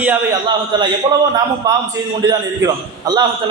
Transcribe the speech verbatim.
அல்லாஹ் தஆலா எவ்வளவோ நாமும் பாவம் செய்து கொண்டுதான் இருக்கிறோம். அல்லாஹ்